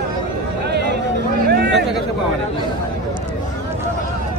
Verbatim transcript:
कसं कसं पाहणार